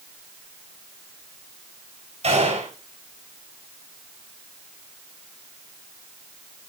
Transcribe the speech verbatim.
(no speech)